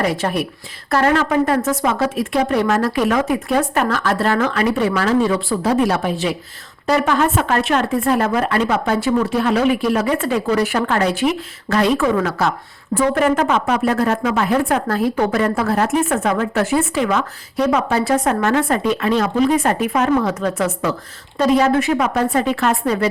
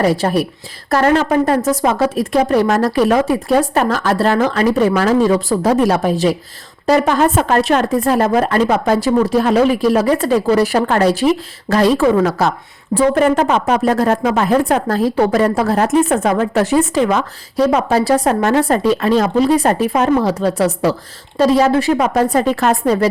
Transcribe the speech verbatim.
करायचे आहे, कारण आपण त्यांचं स्वागत इतक्या प्रेमानं केलं तितक्याच त्यांना आदरानं आणि प्रेमानं निरोप सुद्धा दिला पाहिजे। तर पहा, सकाळची आरती झाल्यावर आणि बाप्पांची मूर्ती हलवली की लगेच डेकोरेशन काढायची घाई करू नका। जोपर्यंत बाप्पा आपल्या घरातनं बाहेर जात नाही तोपर्यंत घरातली सजावट तशीच ठेवा। हे बाप्पांच्या सन्मानासाठी आणि आपुलकीसाठी फार महत्त्वाचं असतं। तर या दिवशी बाप्पांसाठी खास नैवेद्य